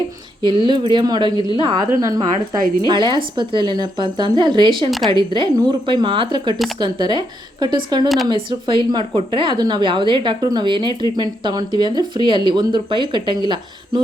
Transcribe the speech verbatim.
ಎಲ್ಲೂ ವಿಡಿಯೋ ಮಾಡೋಂಗಿರಲಿಲ್ಲ, ಆದರೂ ನಾನು ಮಾಡ್ತಾ ಇದ್ದೀನಿ. ಹಳೆ ಆಸ್ಪತ್ರೆಯಲ್ಲಿ ಏನಪ್ಪ ಅಂತಂದರೆ ಅಲ್ಲಿ ರೇಷನ್ ಕಾರ್ಡ್ ಇದ್ದರೆ ನೂರು ರೂಪಾಯಿ ಮಾತ್ರ ಕಟ್ಟಿಸ್ಕೊಂತಾರೆ. ಕಟ್ಟಿಸ್ಕೊಂಡು ನಮ್ಮ ಹೆಸ್ರು ಫೈಲ್ ಮಾಡಿಕೊಟ್ರೆ ಅದು ನಾವು ಯಾವುದೇ ಡಾಕ್ಟ್ರು ನಾವು ಏನೇ ಟ್ರೀಟ್ಮೆಂಟ್ ತೊಗೊಳ್ತೀವಿ ಅಂದರೆ ಫ್ರೀ, ಅಲ್ಲಿ ಒಂದು ರೂಪಾಯಿ ಕಟ್ಟಂಗಿಲ್ಲ. ನೂರು